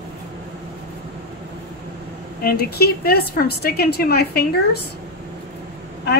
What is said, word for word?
And to keep this from sticking to my fingers, I'm